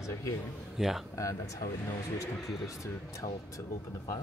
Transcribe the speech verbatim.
So here, yeah, uh, that's how it knows which computers to tell to open the file.